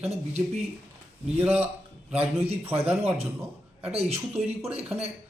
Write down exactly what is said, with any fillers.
এখানে বিজেপি নিজেরা রাজনৈতিক ফয়দা নেওয়ার জন্য একটা ইস্যু তৈরি করে এখানে